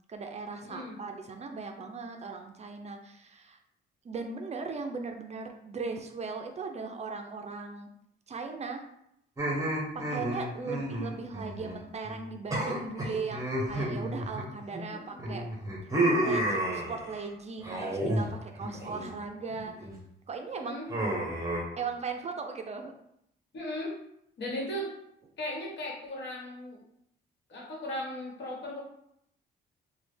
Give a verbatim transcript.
ke daerah sampah, hmm. di sana banyak banget orang China. Dan bener, yang benar-benar dress well itu adalah orang-orang China. Pakainya lebih-lebih lagi mentereng dibanding bule yang kayak ya udah ala kadarnya pakai legging, sport legging, terus tinggal pakai kaos olahraga. Kok ini emang emang pengen foto gitu. Hmm. Dan itu kayaknya kayak kurang apa kurang proper